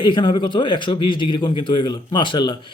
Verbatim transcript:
এখানে হবে কত একশো বিশ ডিগ্রি কোণ কিন্তু হয়ে গেল মাশাআল্লাহ।